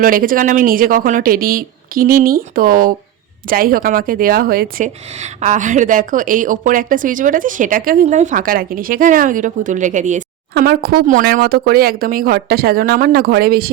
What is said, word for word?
রেখেছে, কারণ আমি নিজে কখনো টেডি কিনিনি, তো যাই হোক আমাকে দেওয়া হয়েছে। আর দেখো এই ওপরে একটা সুইচ বোর্ড আছে, সেটাকেও কিন্তু আমি ফাঁকা রাখিনি, সেখানে আমি দুটো পুতুল রেখে দিয়েছি। আমার খুব মনের মতো করে একদম এই ঘরটা সাজানো। আমার না ঘরে বেশি